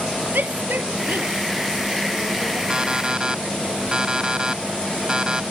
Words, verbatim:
Mister